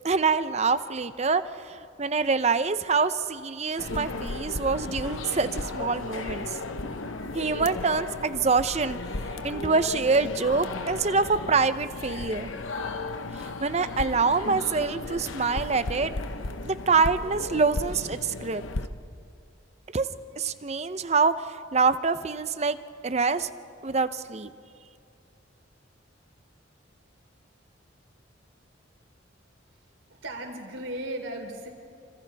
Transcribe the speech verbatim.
And I laugh later when I realize how serious my face was during such small moments. Humor turns exhaustion into a shared joke instead of a private failure. When I allow myself to smile at it, the tiredness loosens its grip. It is strange how laughter feels like rest without sleep. That's great, I would say.